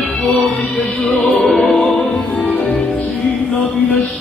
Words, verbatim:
Porque yo, si no tienes